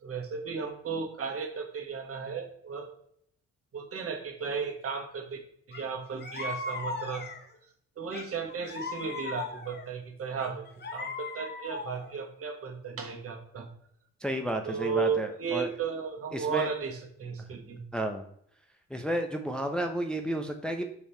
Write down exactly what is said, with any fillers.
वैसे भी हमको कार्य करते जाना है और बोलते हैं ना कि भाई काम करते जाओ फल की आशा मत रख। तो वही सेंटेंस इसी में भी लागू पड़ता है कि भाई हाँ व्यक्ति काम करता है बाकी अपने आप बनता जाएगा आपका। सही बात है, सही बात है। तो और इसमें दे सकते हैं इसके लिए। हाँ, इसमें जो मुहावरा है वो ये भी हो सकता है कि